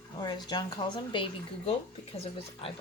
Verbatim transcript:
or as John calls him, Baby Google, because of his eyeball.